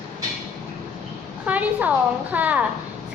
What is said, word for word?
ข้อที่สองค่ะ